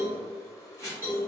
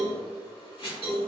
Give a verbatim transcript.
(no speech)